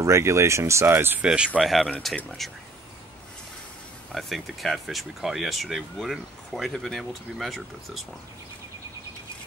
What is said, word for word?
regulation size fish by having a tape measure. I think the catfish we caught yesterday wouldn't quite have been able to be measured with this one.